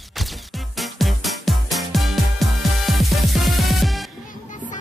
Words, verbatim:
(no speech)